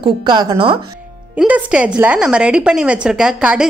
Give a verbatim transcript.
Cook ஆகணும். இந்த ஸ்டேஜில் நம்ம ரெடி பண்ணி வச்சுருக்க கடுகு